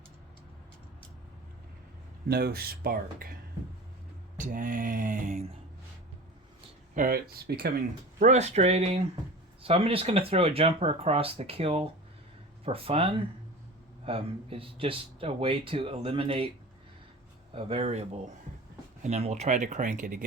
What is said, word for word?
No spark. Dang. Alright, it's becoming frustrating. So I'm just going to throw a jumper across the kill for fun. Um, it's just a way to eliminate a variable. And then we'll try to crank it again.